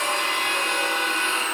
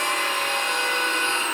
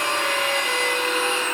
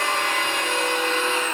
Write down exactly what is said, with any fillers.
(no speech)